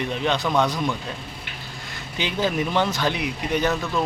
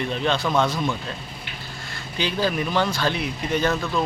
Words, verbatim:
जावी असं माझं मत आहे. ती एकदा निर्माण झाली की त्याच्यानंतर तो